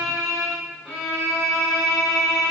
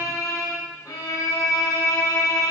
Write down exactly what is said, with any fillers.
(no speech)